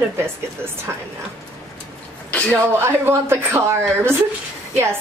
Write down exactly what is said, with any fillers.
A biscuit this time now. No, I want the carbs. Yes.